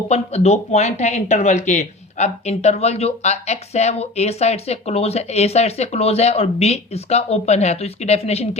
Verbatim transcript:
Open दो point है interval के। अब इंटरवल जो x है वो a साइड से क्लोज है, a साइड से क्लोज है और b इसका ओपन है, तो इसकी डेफिनेशन